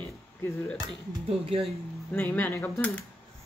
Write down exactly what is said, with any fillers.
की जरूरत नहीं। हो गया नहीं, मैंने कब धोने।